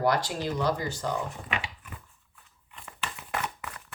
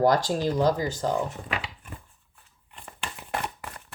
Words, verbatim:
watching you love yourself.